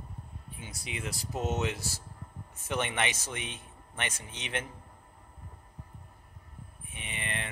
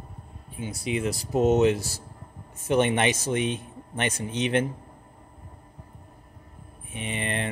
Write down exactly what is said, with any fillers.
You can see the spool is filling nicely, nice and even. And